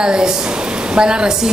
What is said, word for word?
van a recibir